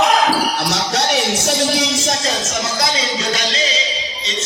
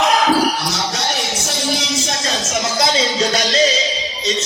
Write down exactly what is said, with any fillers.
I'm not cutting. seventeen seconds. I'm not cutting. Go